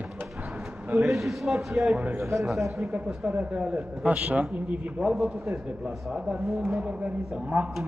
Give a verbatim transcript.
În legislația care se aplică pe starea de alertă. Așa. Individual vă puteți deplasa, dar nu în mod organizat.